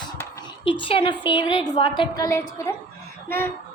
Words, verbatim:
ఇచ్చిన favourite water colours కూడా నా